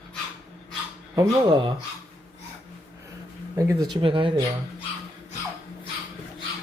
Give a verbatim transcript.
밥 먹어. 애기도 집에 가야 돼요.